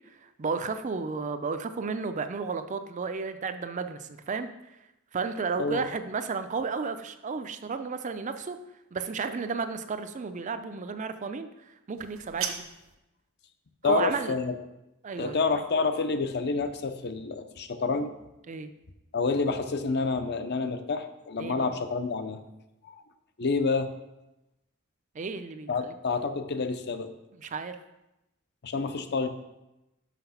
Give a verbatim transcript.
بقوا يخافوا بقوا يخافوا منه وبيعملوا غلطات، اللي هو ايه، انت قاعد دم مجنس، انت فاهم. فانت لو مم. واحد مثلا قوي قوي في الش- قوي في الشطرنج مثلا ينافسه، بس مش عارف ان ده ماجنس كارلسون وبيلعبه من غير ما يعرف هو مين، ممكن يكسب عادي جدا. هو تعرف عمل. ايوه. تعرف تعرف ايه اللي بيخليني اكسب في ال- في الشطرنج، ايه. او ايه اللي بحسسني ان انا ان انا مرتاح لما ايه العب بقى. شطرنج على، ليه بقى؟ ايه اللي بيخليك. تع- تعتقد كده ليه السبب؟ مش عارف. عشان ما فيش طالب.